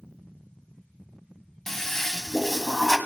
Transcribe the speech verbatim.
(no speech)